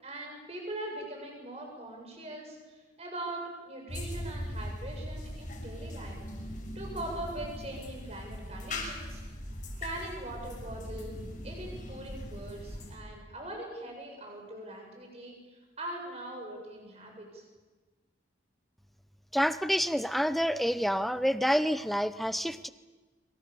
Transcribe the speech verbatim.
and people are becoming more conscious about nutrition and hydration in daily life to cope up with changing climate conditions, carrying water bottle, eating cooling foods, and avoiding heavy outdoor activity are now routine habits. Transportation is another area where daily life has shifted.